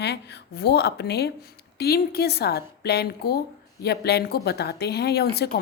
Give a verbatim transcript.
हैं वो अपने टीम के साथ प्लान को या प्लान को बताते हैं या उनसे